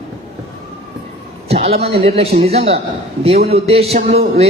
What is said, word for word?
చాలా మంది నిర్లక్ష్యం. నిజంగా దేవుని ఉద్దేశంలో